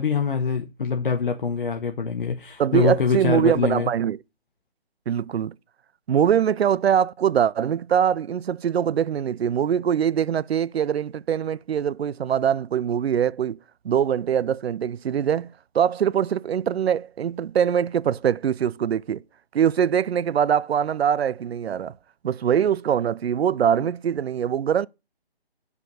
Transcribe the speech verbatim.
भी हम ऐसे मतलब डेवलप होंगे, आगे बढ़ेंगे, तभी लोगों के अच्छी विचार मूवियाँ बना बदलेंगे। पाएँगे। बिल्कुल। मूवी में क्या होता है, आपको धार्मिकता और इन सब चीज़ों को देखने नहीं चाहिए। मूवी को यही देखना चाहिए कि अगर एंटरटेनमेंट की अगर कोई समाधान कोई मूवी है, कोई दो घंटे या दस घंटे की सीरीज है, तो आप सिर्फ और सिर्फ इंटरनेट इंटरटेनमेंट के पर्सपेक्टिव से उसको देखिए कि उसे देखने के बाद आपको आनंद आ रहा है कि नहीं आ रहा। बस वही उसका होना चाहिए। वो धार्मिक चीज़ नहीं है, वो ग्रंथ